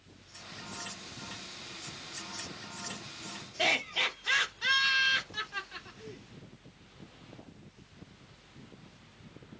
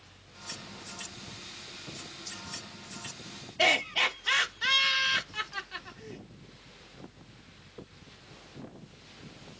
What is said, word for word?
(no speech)